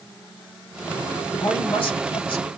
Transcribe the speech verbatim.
One must